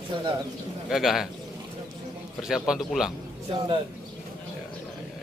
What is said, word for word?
Gagah ya? Persiapan untuk pulang? Ya, ya, ya,